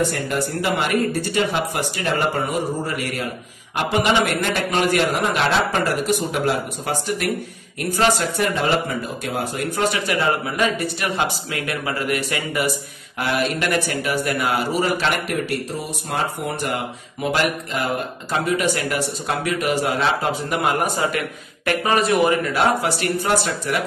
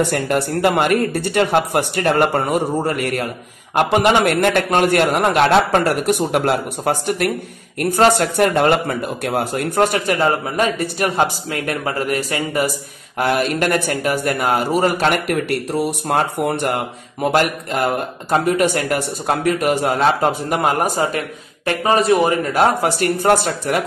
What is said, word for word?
Centres இந்த மாதிரி digital hub first develop பண்ணணும் ஒரு ரூரல் ஏரியால. அப்பதான் நம்ம என்ன டெக்னாலஜியா இருந்தாலும் அங்க அடாப்ட் பண்றதுக்கு சூட்டபிளா இருக்கும். So first thing infrastructure development. ஓகேவா? So infrastructure டெவலப்மெண்ட்ல digital hubs maintain பண்றது, சென்டர்ஸ், இன்டர்நெட் சென்டர்ஸ், தென் rural connectivity through smart phones, mobile computer centres, so computers, laptops இந்த மாதிரிலாம் சர்டன் டெக்னாலஜி ஓரியன்டா ஃபர்ஸ்ட் இன்ஃப்ராஸ்ட்ரக்சரை